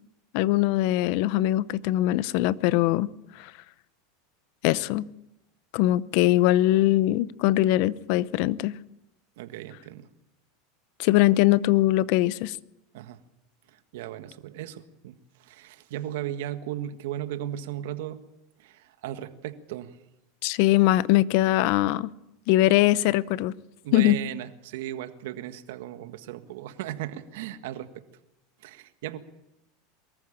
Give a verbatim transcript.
alguno de los amigos que tengo en Venezuela, pero eso, como que igual con Thriller fue diferente. Ok, entiendo. Sí, pero entiendo tú lo que dices. Ajá. Ya, bueno, súper. Eso. Ya, pues Gaby, ya cool. Qué bueno que conversamos un rato al respecto. Sí, ma- me queda, liberé ese recuerdo. Buena, sí, igual creo que necesita como conversar un poco al respecto. Ya, pues,